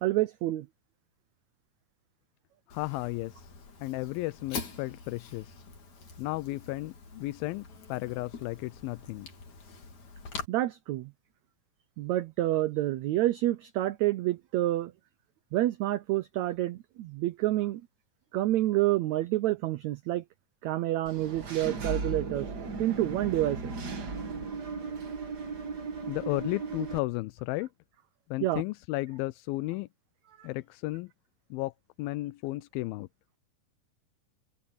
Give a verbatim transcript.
always full. Haha, yes. And every S M S felt precious. Now we find we send paragraphs like it's nothing. That's true. But uh, the real shift started with uh, when smartphones started becoming coming uh, multiple functions like camera, music players, calculators into one devices. The early two thousands, right? When Yeah, things like the Sony Ericsson Walkman phones came out.